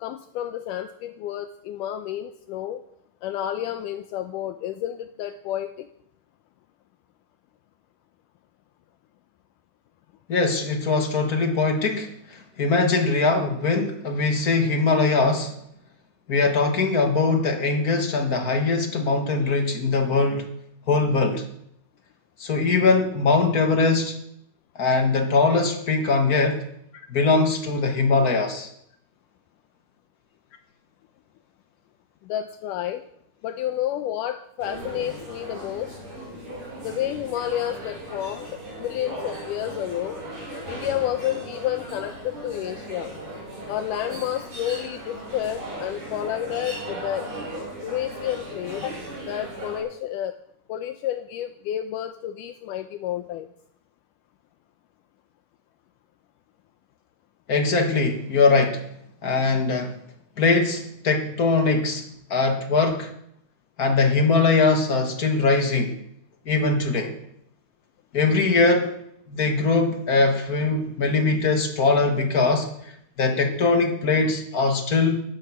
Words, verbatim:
comes from the Sanskrit words ima means snow and alia means abode. Isn't it that poetic? Yes, it was totally poetic. Imagine, Ria, when we say Himalayas, we are talking about the youngest and the highest mountain range in the world, whole world. So even Mount Everest and the tallest peak on earth belongs to the Himalayas. That's right. But you know what fascinates me the most? The way Himalayas were formed millions of years ago. India wasn't even connected to Asia. Our landmass slowly drifted and collided with the Eurasian plate. That collision, uh, collision gave, gave birth to these mighty mountains. Exactly, you're right. And uh, plates tectonics at work, and the Himalayas are still rising even today. Every year they grow a few millimeters taller because the tectonic plates are still